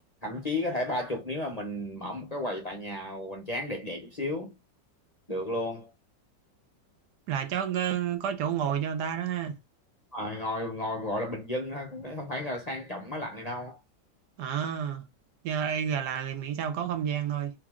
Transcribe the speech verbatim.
thậm chí có thể ba chục nếu mà mình mở một cái quầy tại nhà hoành tráng đẹp đẹp chút xíu, được luôn. Là cho có chỗ ngồi cho người ta đó ha. Rồi, ngồi ngồi gọi là bình dân thôi, không phải là sang trọng máy lạnh này đâu. À, giờ là, là miễn sao có không gian thôi.